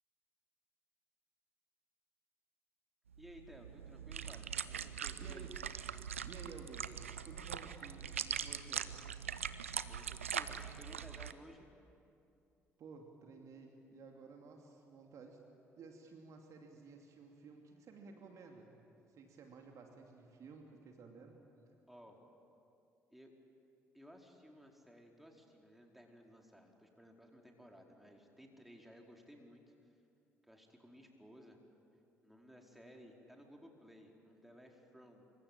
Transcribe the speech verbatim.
E aí, Theo, tudo tranquilo, cara? E aí? E aí, Augusto? Tudo bom com você? Treinou pesado hoje? Pô, treinei e agora, nossa, vontade de assistir uma sériezinha, assistir um filme. O que que você me recomenda? Sei que você manja bastante de filme, que eu fiquei sabendo. Ó, eu, eu assisti uma série, tô assistindo, né? Não terminou de lançar, tô esperando a próxima temporada, mas tem três já, eu gostei muito, que eu assisti com minha esposa. O nome da série tá no Globoplay, o nome dela é From.